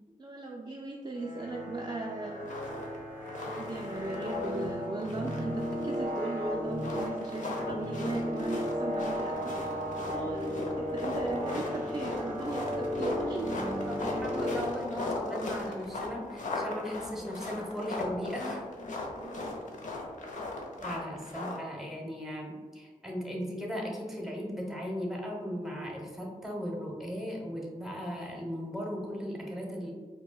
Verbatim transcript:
لو لو جه waiter يسألك بقى again very well well done أنت بتتكسف تقول له well done خلاص عشان تفضل يقول لك ما يحصل حاجة هو أنت أنت أنت okay الدنيا okay بنحاول نروّق عقبالنا على نفسنا عشان ما نحسّش نفسنا فُرْح وبيئة. عارفة الصراحة يعني آمم، أنتِ أنتِ كده أكيد في العيد بتعاني بقى مع الفتة والرقاق وال بقى الممبار وكل الأكلات ال